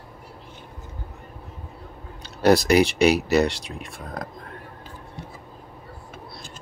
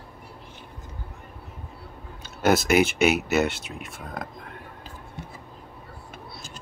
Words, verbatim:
S H eight dash three five.